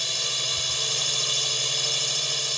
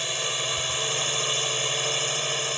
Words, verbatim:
(no speech)